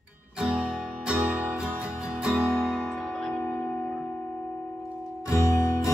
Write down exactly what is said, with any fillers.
(no speech)